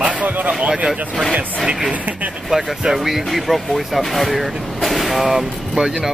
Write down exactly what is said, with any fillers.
Might as well go to Albany like just for to get sneaky. Like I said, we, we broke boys out, out here. Um, but, you know.